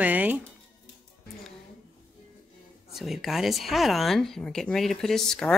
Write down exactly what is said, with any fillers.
So we've got his hat on, and we're getting ready to put his scarf